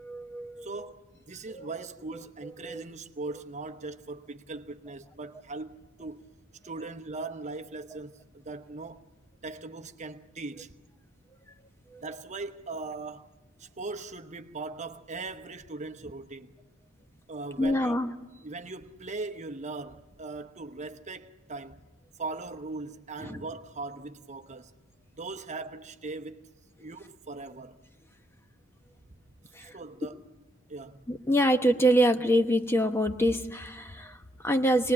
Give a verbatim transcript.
So this is why schools encouraging sports not just for physical fitness but help to students learn life lessons that no textbooks can teach. That's why uh, sports should be part of every student's routine. Uh, when you Yeah. when you play, you learn uh, to respect time, follow rules, and work hard with focus. Those habits stay with you forever. So the yeah. Yeah, I totally agree with you about this. And as you